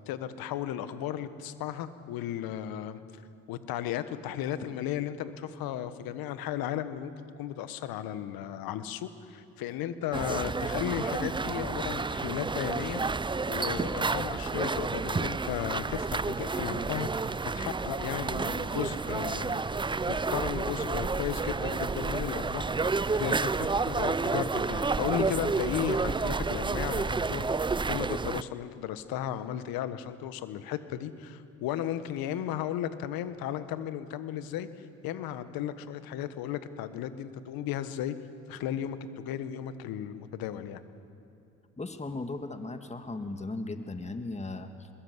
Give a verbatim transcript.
تقدر تحول الأخبار اللي بتسمعها وال والتعليقات والتحليلات المالية اللي انت بتشوفها في جميع أنحاء العالم اللي ممكن تكون بتأثر على ال- على السوق، في إن انت تخلي الحاجات دي تحليلات بيانية. آه، مش لازم تكون آه، تفتح وتقفل تحقق يعني جزء محترم، جزء كويس جدا جدا من الأرباح. قول لي كده انت ايه فكرة تسميع الدراسة اللي انت درستها، عملت ايه علشان توصل للحتة دي؟ وانا ممكن يا اما هقول لك تمام تعالى نكمل ونكمل ازاي، يا اما هعدل لك شوية حاجات واقول لك التعديلات دي انت تقوم بيها ازاي في خلال يومك التجاري ويومك المتداول يعني. بص، هو الموضوع بدأ معايا بصراحة من زمان جدا يعني. آه،